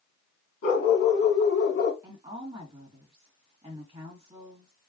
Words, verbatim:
And all my brothers, and the councils,